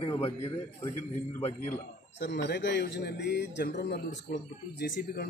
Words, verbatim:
ಬಾಕಿ ಇದೆ, ಅದಕ್ಕಿಂತ ಹಿಂದಿನ ಬಾಕಿ ಇಲ್ಲ ಸರ್. ನರೇಗಾ ಯೋಜನೆಯಲ್ಲಿ ಜನರನ್ನ ದುಡಿಸ್ಕೊಳ್ಳೋದು ಬಿಟ್ಟು ಜೆ ಸಿ ಬಿ